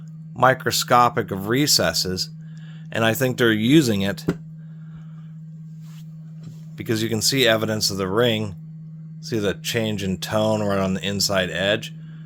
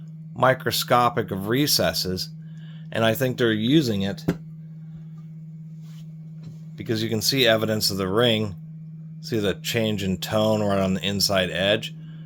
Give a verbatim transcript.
microscopic of recesses, and I think they're using it because you can see evidence of the ring. See the change in tone right on the inside edge?